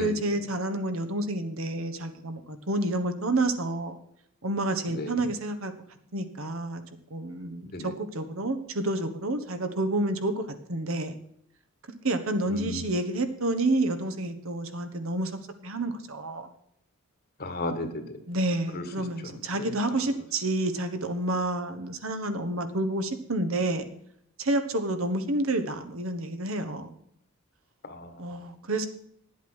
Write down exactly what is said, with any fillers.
그 네. 제일 잘하는 건 여동생인데 자기가 뭔가 돈 이런 걸 떠나서 엄마가 제일 네. 편하게 생각할 것 같으니까 조금 네네. 적극적으로 주도적으로 자기가 돌보면 좋을 것 같은데 그렇게 약간 넌지시 음. 얘기를 했더니 여동생이 또 저한테 너무 섭섭해하는 거죠. 아 네네네. 네. 그럴 수 그러면서 있죠. 자기도 네. 하고 싶지 자기도 엄마 사랑하는 엄마 돌보고 싶은데 "체력적으로 너무 힘들다." 뭐 이런 얘기를 해요. 아. 어 그래서